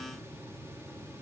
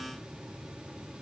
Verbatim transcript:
(no speech)